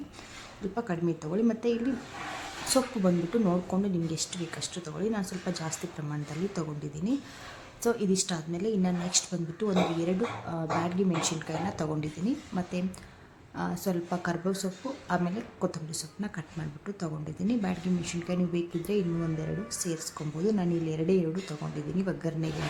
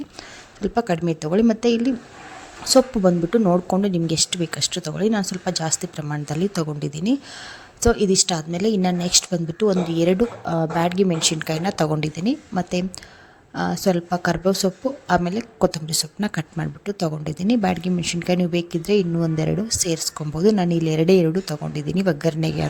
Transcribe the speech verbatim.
ಸ್ವಲ್ಪ ಕಡಿಮೆ ತೊಗೊಳ್ಳಿ. ಮತ್ತು ಇಲ್ಲಿ ಸೊಪ್ಪು ಬಂದುಬಿಟ್ಟು ನೋಡಿಕೊಂಡು ನಿಮ್ಗೆ ಎಷ್ಟು ಬೇಕಷ್ಟು ತೊಗೊಳ್ಳಿ. ನಾನು ಸ್ವಲ್ಪ ಜಾಸ್ತಿ ಪ್ರಮಾಣದಲ್ಲಿ ತೊಗೊಂಡಿದ್ದೀನಿ. ಸೊ ಇದಿಷ್ಟಾದಮೇಲೆ ಇನ್ನು ನೆಕ್ಸ್ಟ್ ಬಂದುಬಿಟ್ಟು ಒಂದು ಎರಡು ಬ್ಯಾಡಗಿ ಮೆಣಸಿನ್ಕಾಯಿನ ತೊಗೊಂಡಿದ್ದೀನಿ. ಮತ್ತು ಸ್ವಲ್ಪ ಕರ್ಬೇವು ಸೊಪ್ಪು ಆಮೇಲೆ ಕೊತ್ತಂಬರಿ ಸೊಪ್ಪನ್ನ ಕಟ್ ಮಾಡಿಬಿಟ್ಟು ತೊಗೊಂಡಿದ್ದೀನಿ. ಬ್ಯಾಡಗಿ ಮೆಣಸಿನ್ಕಾಯಿ ನೀವು ಬೇಕಿದ್ದರೆ ಇನ್ನೂ ಒಂದೆರಡು ಸೇರಿಸ್ಕೊಬೋದು. ನಾನು ಇಲ್ಲಿ ಎರಡೇ ಎರಡು ತೊಗೊಂಡಿದ್ದೀನಿ ಒಗ್ಗರಣೆಗೆ